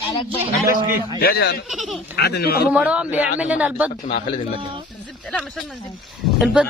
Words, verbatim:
يا جاد ابو مروان بيعمل لنا البيض مع خالد المكان. لا مش لازم البيض